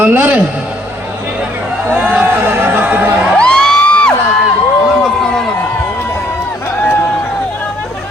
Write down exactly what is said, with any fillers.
Benar ya?